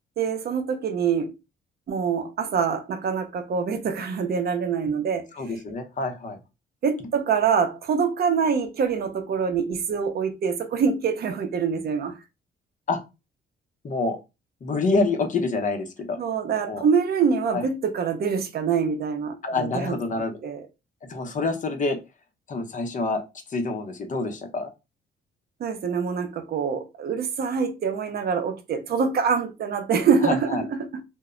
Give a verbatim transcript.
で、その時に、もう朝なかなかこうベッドから出られないのでそうですね。はいはい。ベッドから届かない距離のところに椅子を置いて、そこに携帯を置いてるんですよ、今。あ、もう無理やり起きるじゃないですけど、そう、だから止もめるにはうはい。ベッドから出るしかないみたいなあ、なるほ感じになっちゃっどなるほど。て。え、でもそれはそれで、多分最初はきついと思うんですけど、どうでしたか？そうですね、もうなんかこう、うるさいって思いながら起きて、届かんってなって。はいはい。